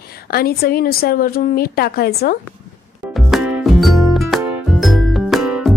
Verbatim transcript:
आणि चवीनुसार वरून मीठ टाकायचं।